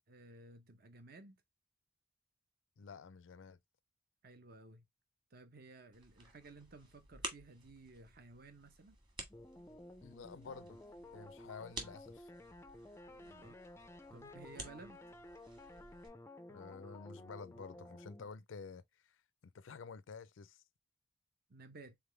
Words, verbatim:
آه، تبقى جماد. لا مش جماد. حلو أوي. طيب هي ال- الحاجة اللي انت مفكر فيها دي حيوان مثلا؟ لا برضه، يعني مش حيوان للأسف. طب هي بلد؟ آه، مش بلد برضه، مش انت قلت؟ انت في حاجة ما قلتهاش لسه. نبات؟